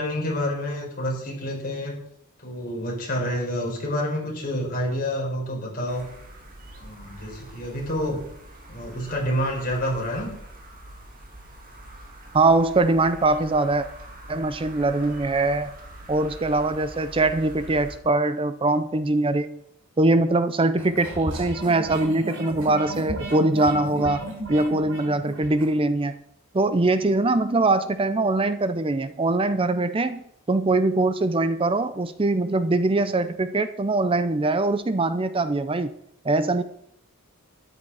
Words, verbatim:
Learning के बारे में थोड़ा सीख लेते हैं, तो अच्छा रहेगा। उसके बारे में कुछ आइडिया हो तो बताओ। अ, जैसे कि अभी तो अ, उसका डिमांड ज़्यादा हो रहा है ना? हाँ, उसका डिमांड काफी ज्यादा है, मशीन लर्निंग है। और उसके अलावा जैसे chat GPT expert, prompt engineering, तो ये मतलब सर्टिफिकेट कोर्स हैं। इसमें ऐसा भी नहीं है कि तुम्हें दोबारा से कॉलेज जाना होगा या कॉलेज में जाकर के डिग्री लेनी है। तो ये चीज ना मतलब आज के टाइम में ऑनलाइन कर दी गई है। ऑनलाइन घर बैठे तुम कोई भी कोर्स ज्वाइन करो, उसकी मतलब डिग्री या सर्टिफिकेट तुम्हें ऑनलाइन मिल जाएगा, और उसकी मान्यता भी है भाई। ऐसा नहीं